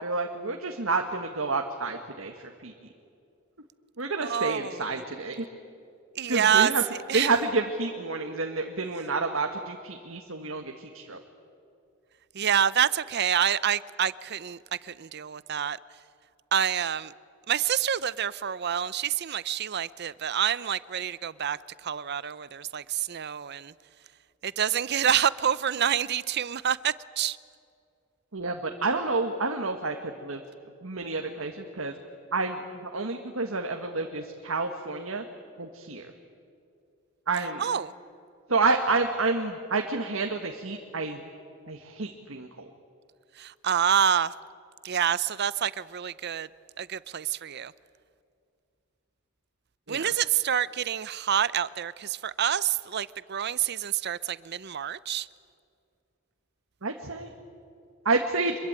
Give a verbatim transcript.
They're like, we're just not gonna go outside today for P E. We're gonna stay Oh, inside today. Because yeah. they have, they have to give heat warnings, and then we're not allowed to do P E, so we don't get heat stroke. Yeah, that's okay. I, I, I couldn't I couldn't deal with that. I um my sister lived there for a while and she seemed like she liked it, but I'm like ready to go back to Colorado where there's like snow and it doesn't get up over ninety too much. Yeah, but I don't know I don't know if I could live many other places because I the only two places I've ever lived is California and here. I'm Oh, so I I I'm I can handle the heat. I I hate being cold. ah, yeah, so that's like a really good a good place for you. When Yeah. does it start getting hot out there? Because for us, like the growing season starts like mid-March. I'd say I'd say